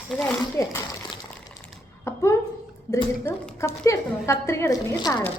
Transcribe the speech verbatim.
ഒരു അഞ്ച് അപ്പോൾ ധൃതിത്ത് കത്തി എടുക്കണം, കത്രിക എടുക്കണമെങ്കിൽ താഴെ